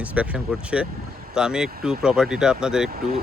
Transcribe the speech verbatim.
Inspection করছে। তো আমি একটু প্রপার্টিটা আপনাদের একটু